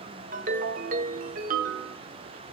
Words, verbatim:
(no speech)